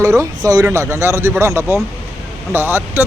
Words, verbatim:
ഒരു സൗകര്യം ഉണ്ടാക്കാം. കാരണം ഇവിടെ ഉണ്ട് അപ്പം ഉണ്ടോ അറ്റ